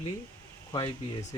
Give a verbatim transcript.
ক্ষয় পেয়েছে।